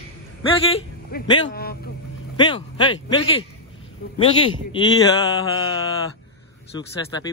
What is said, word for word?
Milky, Mil, Mil, hey Milky, Milky, iya, sukses tapi